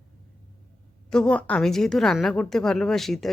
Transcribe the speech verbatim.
তবু আমি যেহেতু রান্না করতে ভালোবাসি তাই